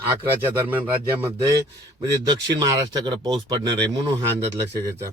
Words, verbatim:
अकराच्या दरम्यान राज्यामध्ये म्हणजे दक्षिण महाराष्ट्राकडे पाऊस पडणार आहे, म्हणून हा अंदाज लक्षात घ्यायचा.